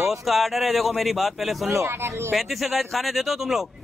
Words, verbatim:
Boss का order है, देखो मेरी बात पहले सुन लो। पैंतीस से ज्यादा खाने देते हो तुम लोग?